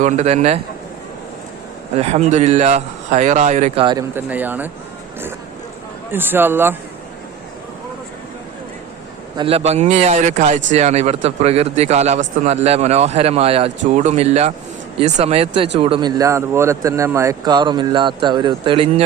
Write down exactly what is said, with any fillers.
അതുകൊണ്ട് തന്നെ അൽഹംദുലില്ലാഹ് ഖൈറായൊരു കാര്യം തന്നെയാണ്. ഇൻഷാ അല്ലാഹ് നല്ല ഭംഗിയായൊരു കാഴ്ചയാണ്. ഇവിടുത്തെ പ്രകൃതി കാലാവസ്ഥ നല്ല മനോഹരമായ, ചൂടുമില്ല, ഈ സമയത്ത് ചൂടുമില്ല, അതുപോലെ തന്നെ മഴക്കാറുമില്ലാത്ത ഒരു തെളിഞ്ഞ